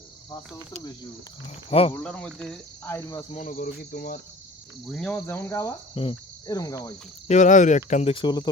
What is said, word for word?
পাঁচশো বছর বেশি হবে হোল্ডার মধ্যে আইর মাছ মনে করো কি তোমার ঘুইনা মাছ যেমন গাওয়া এরকম গাওয়াইছে এবার আর এক কান দেখছো বলো তো